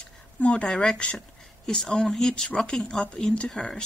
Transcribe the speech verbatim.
More direction, his own hips rocking up into hers.